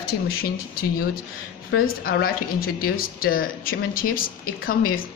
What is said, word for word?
machine to use. First, I'd like to introduce the treatment tips. It comes with